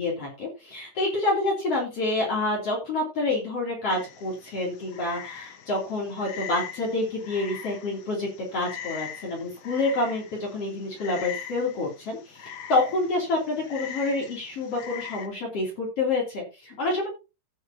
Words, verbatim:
দিয়ে থাকে। তো একটু জানতে চাচ্ছিলাম যে আ যখন আপনারা এই ধরনের কাজ করছেন কিংবা যখন হয়তো বাচ্চাদেরকে দিয়ে রিসাইক্লিং প্রজেক্ট এ কাজ করাচ্ছেন এবং স্কুলের কমিউনিটিতে যখন এই জিনিসগুলো আবার সেল করছেন, তখন কি আসলে আপনাদের কোন ধরনের ইস্যু বা কোন সমস্যা ফেস করতে হয়েছে? অনেক সময়